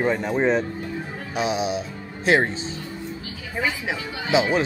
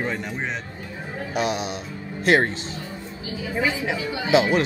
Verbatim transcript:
Right now we're at uh, Harry's. Harry's? No. No, what is